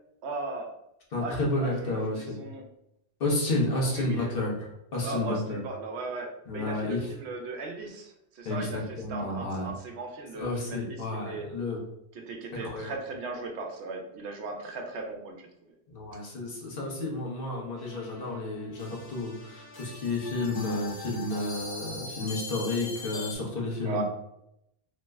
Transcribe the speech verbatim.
اه Un très bon Adrien, c'était acteur quoi, c'était aussi. son nom? Austin, Oui, Austin oui, Butler. Austin oh, Austin Butler. Butler, ouais, ouais. Bah, il a fait Ah, le il film euh, de Elvis, c'est ça? Il a fait, c'était un, un de exactement. ses un de ses grands films, le Ouais. film Aussi, Elvis, qui était, ouais, le qui était, qui était très incroyable. très bien joué par ça. Ouais, il a joué un très très bon rôle, j'ai trouvé. Non, ouais, c'est- c'est- ça aussi, moi, moi, moi déjà, j'adore les, j'adore tout, tout ce qui est film, euh, film, euh, film historique, euh, surtout les Ouais. films